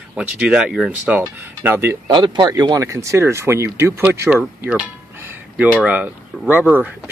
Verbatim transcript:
Once you do that, you're installed. Now the other part you'll want to consider is when you do put your your your uh, rubber